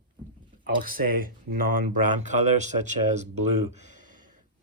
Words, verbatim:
I'll say non-brown colors such as blue.